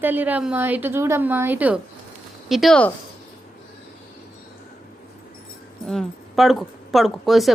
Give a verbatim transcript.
తల్లిరమ్మా ఇటు చూడమ్మా ఇటు ఇటు పడుకో పడుకో కొద్దిసేపు